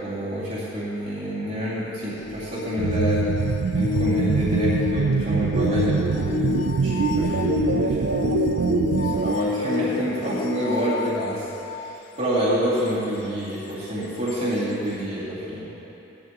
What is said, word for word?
ho chiesto di neanche sì, passatemi le, il commento diretto, diciamo il pagamento cinquecento, sono avanti mi è entrato due volte basta. Però vabbè, loro sono così, forse, forse meglio così alla fine.